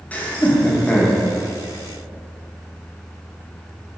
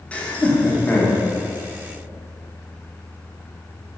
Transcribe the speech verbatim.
(no speech)